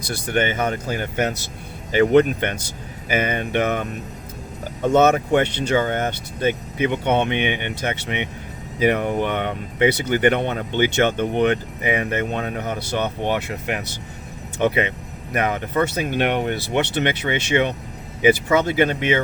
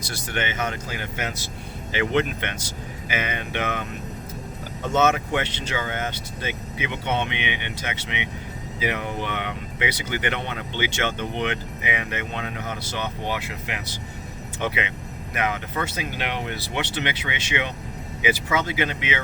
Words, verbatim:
Today, how to clean a fence, a wooden fence, and um, a lot of questions are asked. They, people call me and text me, you know, um, basically they don't want to bleach out the wood and they want to know how to soft wash a fence. Okay, now the first thing to know is what's the mix ratio. It's probably going to be